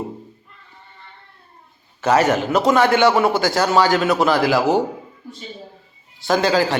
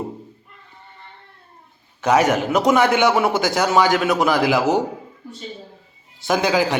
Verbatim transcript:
काय झालं? नको नादी लागू, नको त्याच्या, माझ्या बी नको नादी लागू. संध्याकाळी खाली